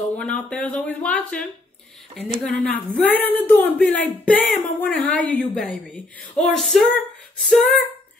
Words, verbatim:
Someone out there is always watching. And they're going to knock right on the door and be like, bam, I want to hire you, baby. Or, sir, sir,